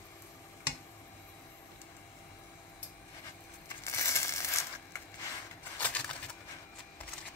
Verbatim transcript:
(no speech)